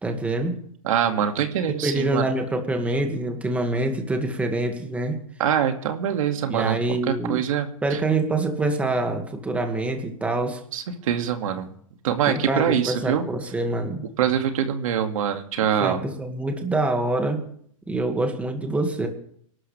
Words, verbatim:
Tá entendendo? Ah, mano, tô entendendo sim, Dependendo lá mano. meu propriamente, ultimamente, tô diferente, né? Ah, então beleza, E mano. Qualquer aí, coisa, espero que a gente possa conversar futuramente e tal. com certeza, mano. Tamo Foi um aqui pra prazer isso, conversar com viu? você, mano. O prazer foi todo meu, mano. Você é uma Tchau. pessoa muito da hora e eu gosto muito de você.